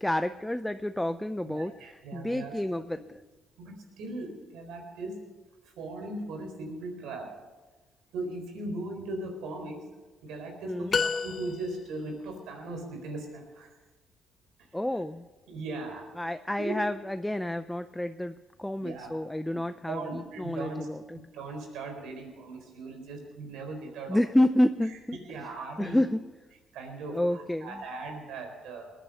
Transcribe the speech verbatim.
characters that you're talking about, Yeah, they that's came up with it. but still like just falling for a simple trap. So if you go into the comics, Galactus was Hmm. someone who just uh, ripped off Thanos within a snap. Oh, Yeah. I I have again I have not read the comics, Yeah. so I do not have Don't knowledge don't about it. don't start reading comics. You will just never get out of it. Yeah, I will kind of Okay. add that. Uh,